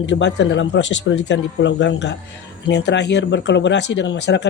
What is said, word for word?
dilibatkan dalam proses pendidikan di Pulau Gangga. Dan yang terakhir, berkolaborasi dengan masyarakat